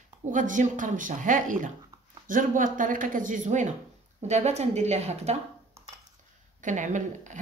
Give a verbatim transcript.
وغتجي مقرمشه هائله. جربوا هاد الطريقه كتجي زوينه. ودابا تندير لها هكذا، كنعمل